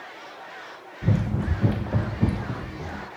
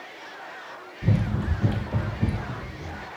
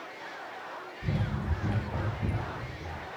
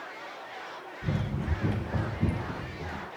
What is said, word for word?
(no speech)